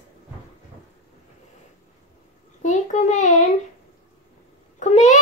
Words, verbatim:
Can you come in? Come in!